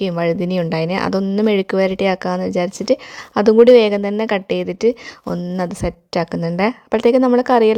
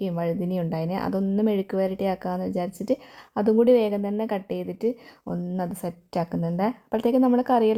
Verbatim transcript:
വെണ്ടയ്ക്കയും വഴുതിനയും ഉണ്ടായിന്. അതൊന്ന് മെഴുക്ക് വരട്ടിയാക്കാമെന്ന് വിചാരിച്ചിട്ട് അതും കൂടി വേഗം തന്നെ കട്ട് ചെയ്തിട്ട് ഒന്നത് സെറ്റാക്കുന്നുണ്ട്. അപ്പോഴത്തേക്ക് നമ്മൾ കറിയെല്ലാം